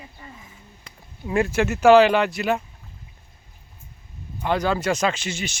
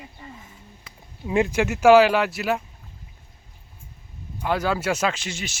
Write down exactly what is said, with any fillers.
मिरच्या दी तळायला आजीला. आज आमच्या साक्षीची